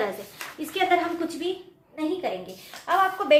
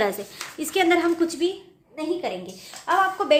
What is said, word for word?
ऐसे इसके अंदर हम कुछ भी नहीं करेंगे। अब आपको